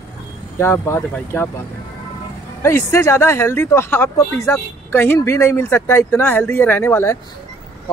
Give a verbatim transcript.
क्या बात है भाई, क्या बात है। इससे ज़्यादा हेल्दी तो आपको पिज़्ज़ा कहीं भी नहीं मिल सकता है, इतना हेल्दी ये रहने वाला है।